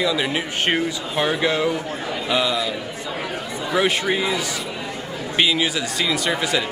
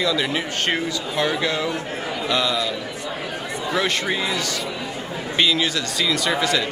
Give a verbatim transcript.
On their new shoes, cargo, um, groceries, being used as a seating surface at a